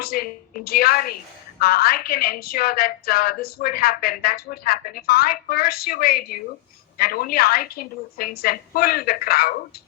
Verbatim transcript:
in G R E, uh, I can ensure that uh, this would happen, that would happen. If I persuade you that only I can do things and pull the crowd,